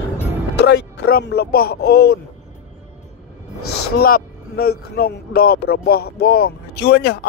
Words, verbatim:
ไตรครำระบโอนสลับในขนมดอบระบบ้องช่วยเนี่ย